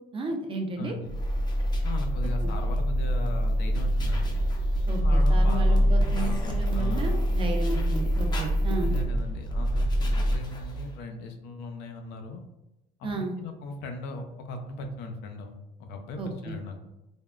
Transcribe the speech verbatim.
ఆ! ఆ! ఏంటండి? ఆ! నాకు కొద్దిగా సార్ వల్ల కొద్దిగా ధైర్యం వచ్చిందండి. ఓకే. ఆడడం సార్ వాళ్ళు బాగా ప్రోత్సహించడం ఆ! వల్ల ధైర్యం వచ్చింది. ఓకే. ఆ! అదే కదండీ. ఆ తర్వాత ఇంటర్‌వ్యూ‌కెళ్ళానండి. ప్రెజెంటేషన్‌లున్నాయి అన్నారు. ఆ! అప్పటికి నాకొక ఫ్రెండ్ ఒకతను పరిచయమండి ఫ్రెండు. ఒక అబ్బాయి ఓకే. పరిచయమండి నాకు.